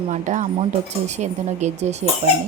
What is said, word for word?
అన్నమాట. అమౌంట్ వచ్చేసి ఎంతనో గెస్ చేసి చెప్పండి.